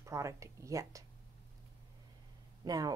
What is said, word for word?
product yet. Now,